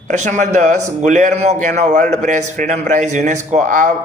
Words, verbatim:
પ્રશ્ન નંબર દસ, ગુલેર્મો કેનો world press freedom price UNESCO આ